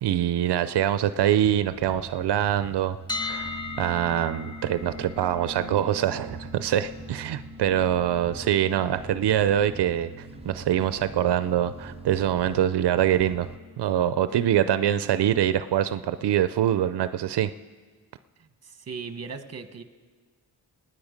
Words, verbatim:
Y nada, llegamos hasta ahí, nos quedamos hablando, ah, tre- nos trepábamos a cosas, no sé. Pero sí, no, hasta el día de hoy que nos seguimos acordando de esos momentos y la verdad que lindo. O, o típica también salir e ir a jugarse un partido de fútbol, una cosa así. Si vieras que, que